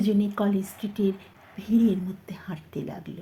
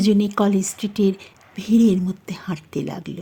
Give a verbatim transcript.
দুজনে কলেজ স্ট্রিটের ভিড়ের মধ্যে হাঁটতে লাগলো।